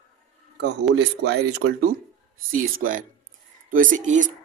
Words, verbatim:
का whole square is equal to C square. तो ऐसे ए